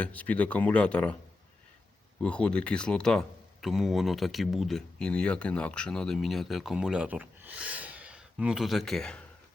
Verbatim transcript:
З-під акумулятора виходить кислота, тому воно так і буде. І ніяк інакше. Треба міняти акумулятор. Ну то таке.